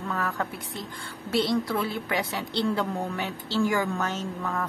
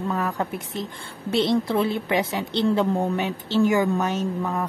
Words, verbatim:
mga kapiksi, being truly present in the moment, in your mind mga